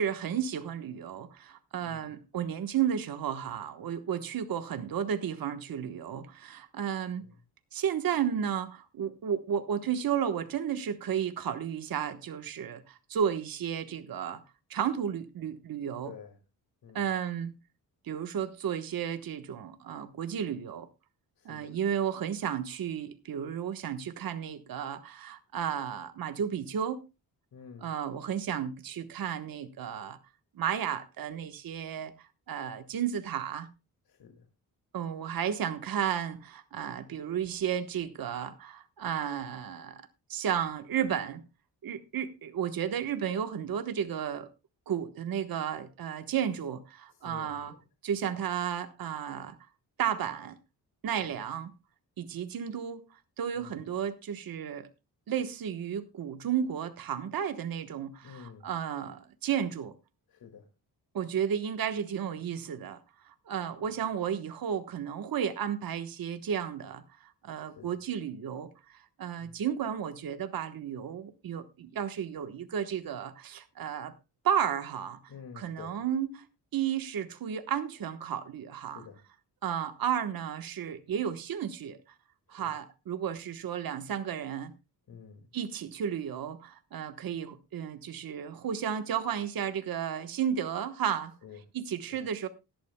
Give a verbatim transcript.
是很喜欢旅游。呃，我年轻的时候哈，我我去过很多的地方去旅游。嗯、现在呢，我我我我退休了，我真的是可以考虑一下，就是做一些这个长途旅旅旅游。对，嗯，嗯，比如说做一些这种呃国际旅游。呃，是，因为我很想去，比如说我想去看那个呃马丘比丘。嗯，呃，我很想去看那个玛雅的那些呃金字塔。是的，嗯，我还想看呃，比如一些这个呃，像日本，日日，我觉得日本有很多的这个古的那个呃建筑。是，呃，就像它呃大阪、奈良以及京都都有很嗯，多就是类似于古中国唐代的那种嗯，呃建筑。是的，我觉得应该是挺有意思的。呃，我想我以后可能会安排一些这样的呃是，国际旅游。呃，尽管我觉得吧，旅游有要是有一个这个呃伴儿哈，可嗯，对，能一是出于安全考虑哈。是的，呃，二呢是也有兴趣是，哈。如果是说两三个人嗯，一起去旅游，呃，可以呃，就是互相交换一下儿这个心得哈。是，一起吃是，的时候。